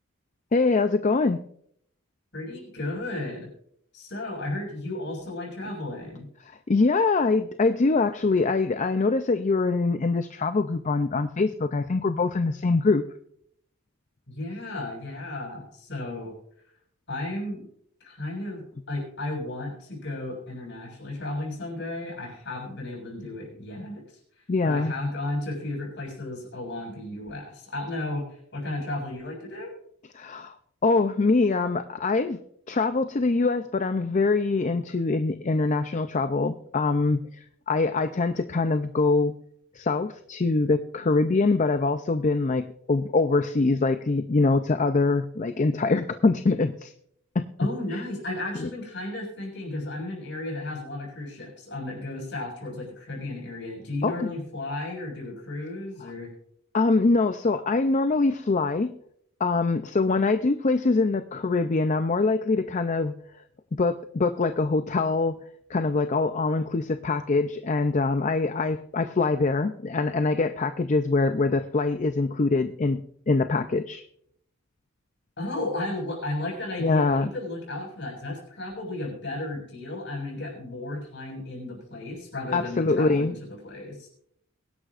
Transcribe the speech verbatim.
Hey, how's it going? Pretty good. So, I heard you also like traveling. Yeah, I, I do actually. I, I noticed that you're in, in this travel group on, on Facebook. I think we're both in the same group. Yeah, yeah. So, I'm kind of like, I want to go internationally traveling someday. I haven't been able to do it yet, but I Yeah. have gone to a few different places along the U S. I don't know what kind of travel you like to do. Oh, me, um, I've traveled to the U S, but I'm very into in, international travel. Um, I, I tend to kind of go south to the Caribbean, but I've also been like o overseas, like, y- you know, to other like entire continents. Oh, nice. I've actually been kind of thinking because I'm in an area that has a lot of cruise ships um that goes south towards like the Caribbean area. Do you Oh, normally fly or do a cruise or Um, no, so I normally fly. Um, so when I do places in the Caribbean, I'm more likely to kind of book book like a hotel, kind of like all all inclusive package, and um, I, I I fly there, and and I get packages where where the flight is included in in the package. Oh, I li- I like that idea. I Yeah, need to look out for that because that's probably a better deal. I'm gonna get more time in the place rather than me traveling absolutely. to the place.